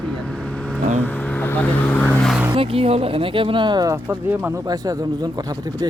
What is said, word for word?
কি হ'ল এনেকৈ মানে ৰাস্তাত যিয়ে মানুহ পাইছোঁ এজন দুজন কথা পাতি পাতি